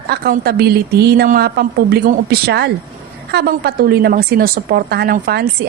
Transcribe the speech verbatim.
accountability ng mga pampublikong opisyal, habang patuloy namang sinusuportahan ng fans si